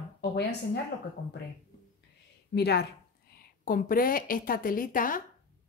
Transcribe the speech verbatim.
Os voy a enseñar lo que compré. Mirad, compré esta telita